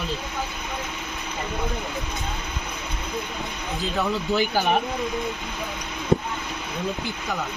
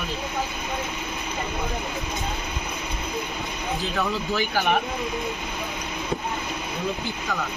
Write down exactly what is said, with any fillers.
যেটা হলো দই কালার, হলো পিচ কালার।